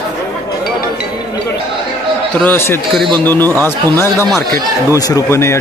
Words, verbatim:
तर शेतकरी बंधूंनो आज पुन्हा एकदा मार्केट दोनशे रुपयाने